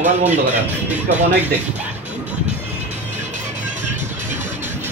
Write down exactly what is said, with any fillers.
Mobile বন্ধ করা TikTok অনেক দেখি।